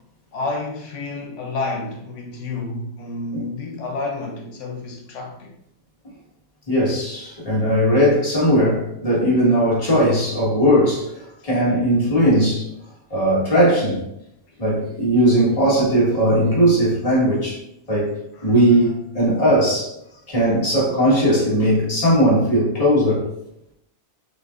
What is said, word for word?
I feel aligned with you. Mm, the alignment itself is attractive. Yes, and I read somewhere that even our choice of words can influence uh, traction, like using positive or inclusive language, like we and us, can subconsciously make someone feel closer.